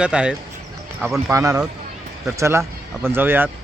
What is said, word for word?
आहेत आपण पाहणार आहोत. तर चला आपण जाऊयात.